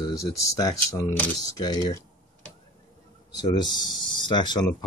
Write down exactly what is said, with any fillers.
It stacks on this guy here. So this stacks on the